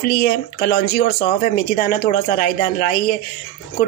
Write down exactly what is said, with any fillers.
मूंगफली है, कलौंजी और सौंफ है, मेथी दाना थोड़ा सा, राई दाना राई है,